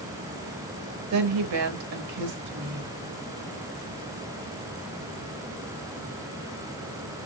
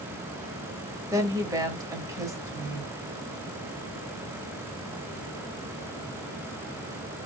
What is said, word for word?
Then he bent and kissed me.